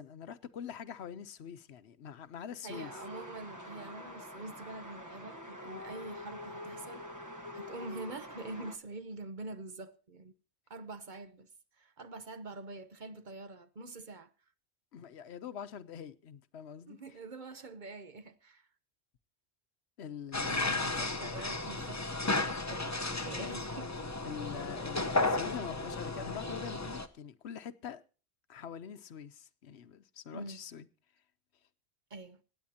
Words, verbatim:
انا رحت كل حاجه حوالين السويس يعني ما ما عدا هي السويس. عموما هي عموما السويس دي بلد مرعبة. إن أي حرب هتحصل هتقوم هنا لأن إسرائيل جنبنا بالظبط يعني أربع ساعات بس. أربع ساعات بعربية، تخيل بطيارة نص ساعة. ما- يا يا دوب عشر دقايق، انت فاهم قصدي. ده عشر دقايق. ال ال ال- السويس انا ما رحتهاش قبل كده، رحت مثلا يعني كل حته حوالين السويس يعني، بس بس ما رحتش مم. السويس. أيوه.